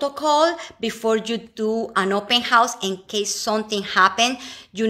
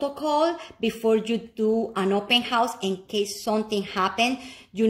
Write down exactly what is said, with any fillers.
protocol before you do an open house in case something happens. You